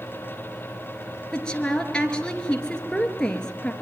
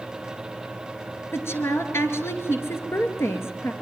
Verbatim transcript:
The child actually keeps his birthdays.